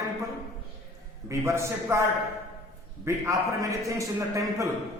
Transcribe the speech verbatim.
temple. We worship God. We offer many things in the temple.